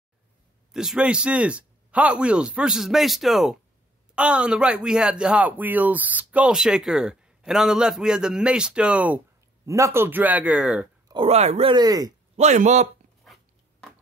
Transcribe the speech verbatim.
This race is Hot Wheels versus Maisto. On the right, we have the Hot Wheels Skull Shaker. And on the left, we have the Maisto Knuckle Dragger. All right, ready? Line them up.